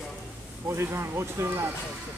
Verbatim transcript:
What have you done? Watch to the left.